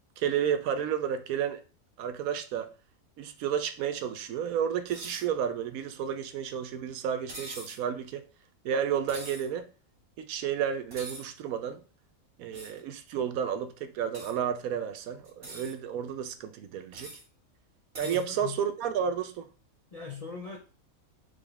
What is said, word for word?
Kelebeğe paralel olarak gelen arkadaş da üst yola çıkmaya çalışıyor. E orada kesişiyorlar böyle. Biri sola geçmeye çalışıyor, biri sağa geçmeye çalışıyor. Halbuki diğer yoldan geleni hiç şeylerle buluşturmadan e, üst yoldan alıp tekrardan ana artere versen öyle de, orada da sıkıntı giderilecek. Yani yapısal sorunlar da var dostum. Yani sorunlar